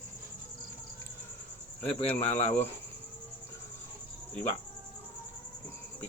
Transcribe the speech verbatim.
Ini pengen malah bu, iba,